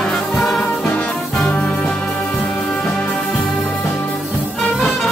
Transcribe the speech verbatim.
(no speech)